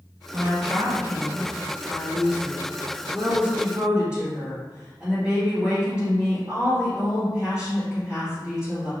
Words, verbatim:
When I got him, Will was devoted to her, and the baby wakened in me all the old passionate capacity to love.